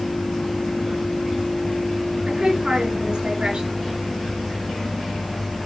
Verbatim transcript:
I prayed hard into this digression.